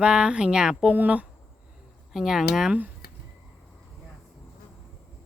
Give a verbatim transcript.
ว่าให้หญ้าปงเนาะให้หญ้างาม